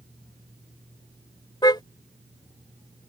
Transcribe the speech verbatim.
(no speech)